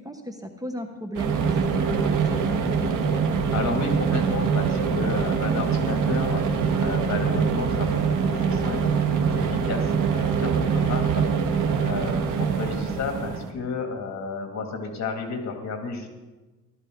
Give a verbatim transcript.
Je pense que ça pose un problème. Alors oui, complètement, parce qu'un ordinateur euh, va le efficace. Euh, pourquoi je dis ça? Parce que euh, moi, ça m'est déjà arrivé de regarder juste